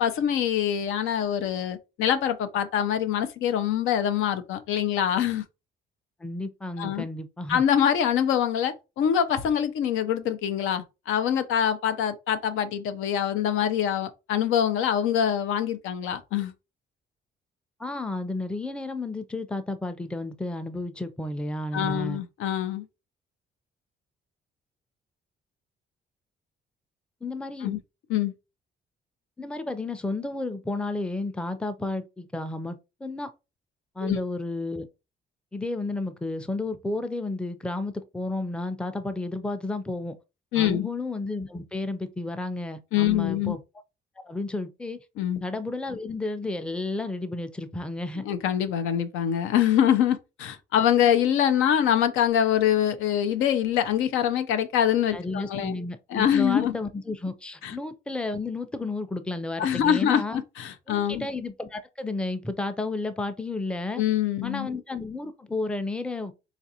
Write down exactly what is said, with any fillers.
பசுமையான ஒரு நிலப்பரப்ப பார்த்தா மாரி மனசுக்கே ரொம்ப இதமா இருக்கும் இல்லைங்களா? கண்டிப்பாங்க, ஆ. கண்டிப்பா. அந்த மாரி அனுபவங்கள உங்க பசங்களுக்கு நீங்க குடுத்துருக்கீங்களா? அவங்க தா பாத்தா தாத்தா, பாட்டிட்ட போய் அந்த மாரி அ அனுபவங்கள அவங்க வாங்கியிருக்காங்களா? ஆ அது நெறைய நேரம் வந்துட்டு தாத்தா, பாட்டிட்ட வந்துட்டு அனுபவிச்சிருப்போம் இல்லையா? ஆ, நம்ம. ஆ. இந்த மாரி ம், ம். இந்த மாரி பார்த்தீங்கன்னா, சொந்த ஊருக்கு போனாலே தாத்தா, பாட்டிக்காக மட்டும் தான் அந்த ம். ஒரு இதே வந்து நமக்கு சொந்த ஊர் போறதே வந்து கிராமத்துக்கு போறோம்னா, தாத்தா, பாட்டி எதிர்பார்த்து தான் போவோம். ம். அவங்களும் வந்து நம்ம பேரன், பேத்தி வராங்க. ஆமா இப்போ ம். அப்படின்னு சொல்லிட்டு ம். தடபுடலா விருந்திலிருந்து எல்லாம் ரெடி பண்ணி வச்சிருப்பாங்க. ம். கண்டிப்பா, கண்டிப்பாங்க. அவங்க இல்லன்னா, நமக்கு அங்க ஒரு அ இதே இல்ல. அங்கீகாரமே கிடைக்காதுன்னு சரியா வச்சுக்கோங்களேன். சொன்னீங்க. இந்த வார்த்தை வந்து ரொ நூறுல வந்து நூறுக்கு நூறு குடுக்கலாம் இந்த வார்த்தைக்கு. ஏன்னா, ஏன்னு ஆம். கேட்டா இது இப்ப நடக்குதுங்க. இப்போ தாத்தாவும் இல்ல, பாட்டியும் இல்ல. ஆனா ம். வந்துட்டு அந்த ஊருக்கு போற நேரம்